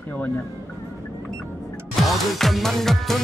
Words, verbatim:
Jawabannya.